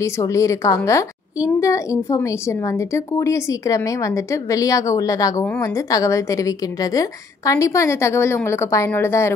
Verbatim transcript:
சொல்லியிருக்காங்க. இந்த இன்ஃபர்மேஷன் வந்துட்டு கூடிய சீக்கிரமே வந்துட்டு வெளியாக உள்ளதாகவும் வந்து தகவல் தெரிவிக்கின்றது. கண்டிப்பாக இந்த தகவல் உங்களுக்கு பயனுள்ளதாக இருக்கும்.